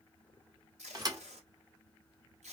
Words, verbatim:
(no speech)